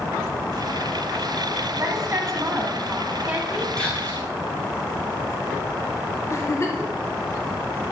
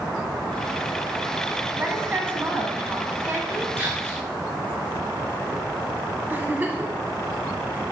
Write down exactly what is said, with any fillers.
Let us start tomorrow, Papa, can't we?